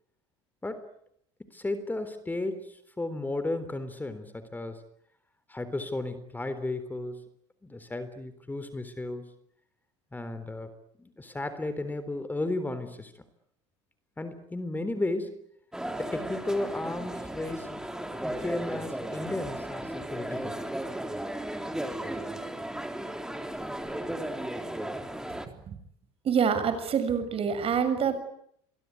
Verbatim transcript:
but it set the stage for modern concerns such as hypersonic flight vehicles, the stealthy cruise missiles, and uh, satellite-enabled early warning system. And in many ways, the technical arms race became as intense as the political. Yeah, absolutely. And the